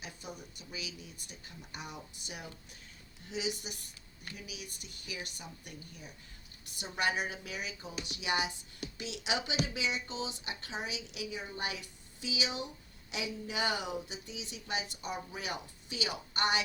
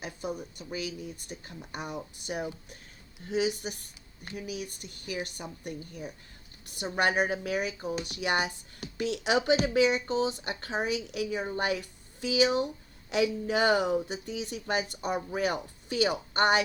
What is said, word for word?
I feel that three needs to come out. So who's this? Who needs to hear something here? Surrender to miracles. Yes. Be open to miracles occurring in your life. Feel and know that these events are real. Feel. I